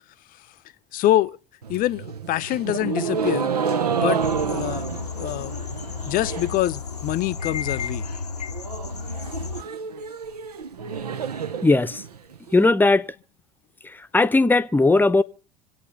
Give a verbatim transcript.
So even passion doesn't disappear, but uh, uh, just because money comes early. Yes, you know that I think that more about